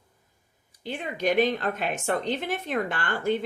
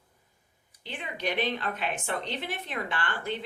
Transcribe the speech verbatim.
Either getting, okay, so even if you're not leaving